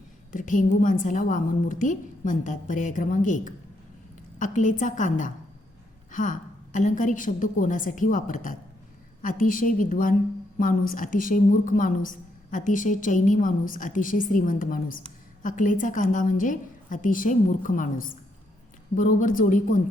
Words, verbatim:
तर ठेंगू माणसाला वामन मूर्ती म्हणतात. पर्याय क्रमांक एक. अकलेचा कांदा हा अलंकारिक शब्द कोणासाठी वापरतात? अतिशय विद्वान माणूस, अतिशय मूर्ख माणूस, अतिशय चैनी माणूस, अतिशय श्रीमंत माणूस. अकलेचा कांदा म्हणजे अतिशय मूर्ख माणूस. बरोबर जोडी कोणती?